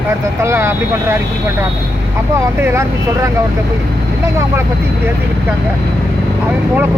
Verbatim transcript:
தல்லாம் அப்படி பண்ணுறாரு இப்படி பண்ணுறாங்க. அப்போ வந்து எல்லாருமே சொல்கிறாங்க அவர்கிட்ட போய், இல்லைங்க அவங்கள பற்றி இப்படி எழுதிக்கிட்டு இருக்காங்க, அவன் போல